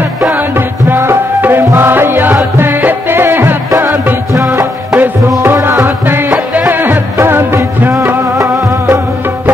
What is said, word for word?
(no speech)